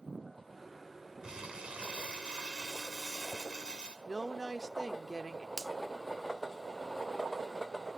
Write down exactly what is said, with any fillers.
No nice thing getting